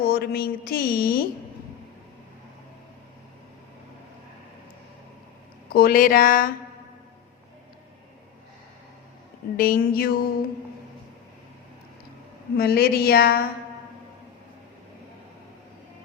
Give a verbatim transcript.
ફોર્મિંગથી cholera, dengue, malaria,